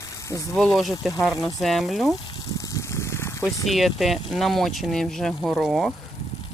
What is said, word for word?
зволожити гарно землю, посіяти намочений вже горох.